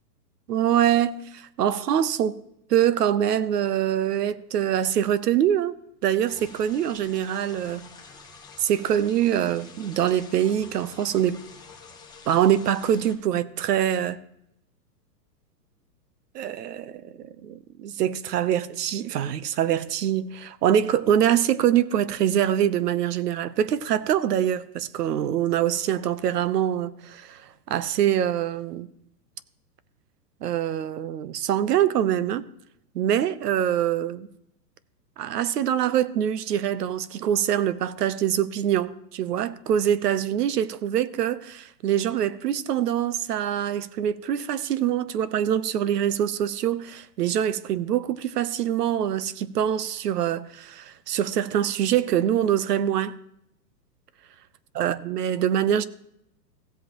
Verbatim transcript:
Ouais, en France, on peut quand même euh, être euh, assez retenu, hein. D'ailleurs, c'est connu en général. euh, c'est connu euh, dans les pays qu'en France, on n'est bah, on n'est pas connu pour être très euh, extraverti. Enfin, extraverti. On est co- on est assez connu pour être réservé de manière générale. Peut-être à tort d'ailleurs, parce qu'on on a aussi un tempérament euh, assez euh, euh, sanguin quand même, hein. Mais euh, assez dans la retenue, je dirais, dans ce qui concerne le partage des opinions. Tu vois, qu'aux États-Unis, j'ai trouvé que les gens avaient plus tendance à exprimer plus facilement. Tu vois, par exemple, sur les réseaux sociaux, les gens expriment beaucoup plus facilement euh, ce qu'ils pensent sur, euh, sur certains sujets que nous, on oserait moins. Euh, mais de manière...